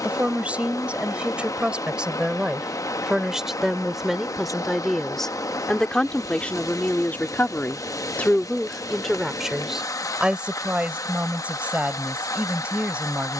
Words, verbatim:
The former scenes and future prospects of their life furnished them with many pleasant ideas, and the contemplation of Amelia's recovery threw Ruth into raptures. I surprised moments of sadness, even tears in Margaret.